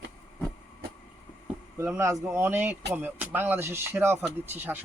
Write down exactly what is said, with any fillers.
বললাম না আজকে অনেক কমে বাংলাদেশের সেরা অফার দিচ্ছি।